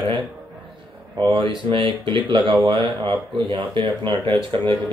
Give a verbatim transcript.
है और इसमें एक क्लिप लगा हुआ है, आपको यहाँ पे अपना अटैच करने के लिए